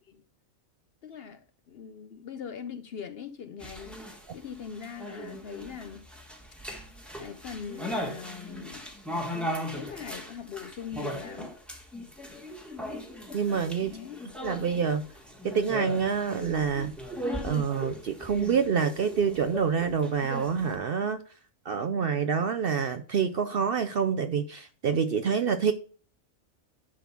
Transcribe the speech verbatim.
Tức là ừm, bây giờ em định chuyển ấy, chuyển nghề này. Thế thì thành ra là thấy là cái phần cái này nó thành ra phải học bổ sung. Nhưng mà như là bây giờ cái tiếng Anh á, là uh, chị không biết là cái tiêu chuẩn đầu ra đầu vào hả, ở ngoài đó là thi có khó hay không, tại vì tại vì chị thấy là thi